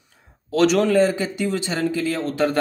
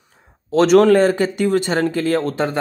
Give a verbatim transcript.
ozone layer के तीव्र क्षरण के लिए उत्तरदायी